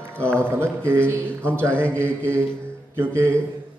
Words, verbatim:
फलक के हम चाहेंगे कि क्योंकि